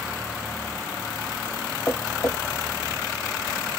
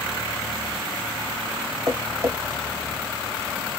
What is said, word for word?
(no speech)